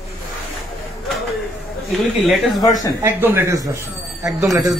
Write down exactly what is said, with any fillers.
এগুলো কি latest version? একদম লেটেস্ট ভার্সন, একদম লেটেস্ট।